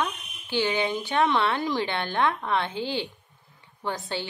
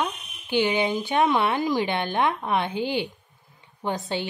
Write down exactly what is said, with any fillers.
केळ्यांचा मान मिळाला आहे. वसई